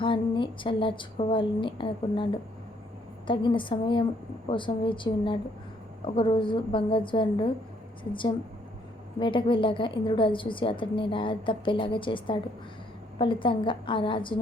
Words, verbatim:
దాన్ని చల్లార్చుకోవాలని అనుకున్నాడు. తగిన సమయం కోసం వేచి ఉన్నాడు. ఒకరోజు బంగాధ్వజుడు సైన్యం వేటకు వెళ్ళాక ఇంద్రుడు అది చూసి అతడిని రాజీ తప్పేలాగా చేస్తాడు. ఫలితంగా ఆ రాజును